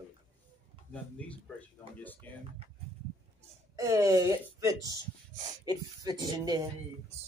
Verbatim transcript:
Nothing these pressures on your skin. Hey, it fits. It fits in there.